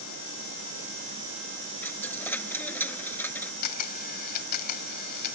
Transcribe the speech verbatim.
(no speech)